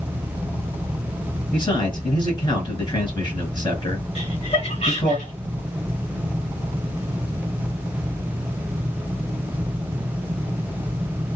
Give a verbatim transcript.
Besides, in his account of the transmission of the scepter, he called